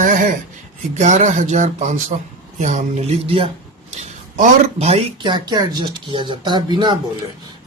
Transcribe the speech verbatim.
आया है ग्यारह हजार पाँच सौ, यहाँ हमने लिख दिया। और भाई क्या क्या एडजस्ट किया जाता है बिना बोले,